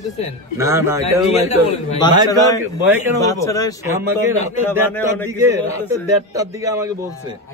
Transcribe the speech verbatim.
না না কেন বাচ্চারা ভয় কেন বলবো আমাকে রাতে দেড়টার দিকে রাতে দেড়টার দিকে আমাকে বলছে